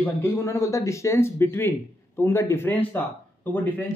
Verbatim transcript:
क्योंकि उन्होंने बोलता डिस्टेंस बिटवीन, तो उनका डिफरेंस था, तो वो डिफरेंस